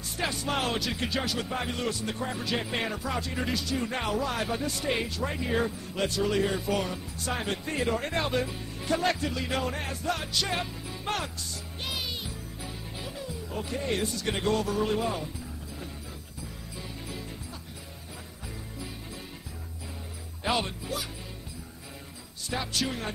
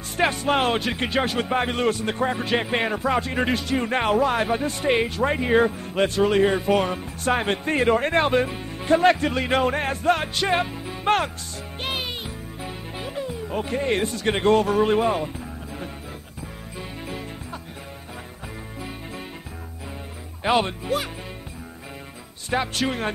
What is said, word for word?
Steph's Lounge, in conjunction with Bobby Lewis and the Cracker Jack Band, are proud to introduce to you now, live on this stage right here. Let's really hear it for them. Simon, Theodore, and Elvin, collectively known as the Chipmunks. Yay! Okay, this is going to go over really well. Elvin, what? Stop chewing on